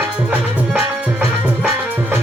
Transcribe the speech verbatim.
(no speech)